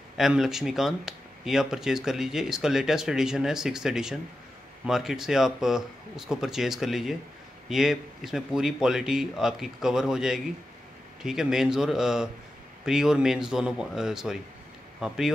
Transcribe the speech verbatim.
M Laxmikant, ये आप purchase कर लीजिए। इसका लेटेस्ट एडिशन है, सिक्स्थ एडिशन, मार्केट से आप उसको परचेज़ कर लीजिए। ये इसमें पूरी क्वालिटी आपकी कवर हो जाएगी, ठीक है। मेंस और प्री और मेंस दोनों, सॉरी हाँ प्री